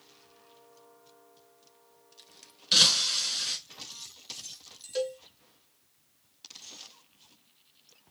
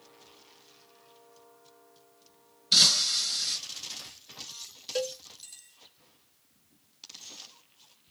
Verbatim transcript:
(no speech)